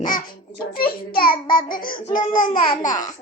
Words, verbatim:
İcazet verir.